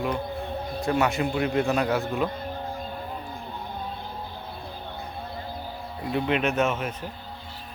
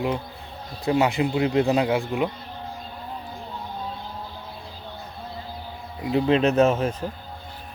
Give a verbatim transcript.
হচ্ছে মাসিমপুরি বেদানা গাছগুলো এগুলো বেডে দেওয়া হয়েছে।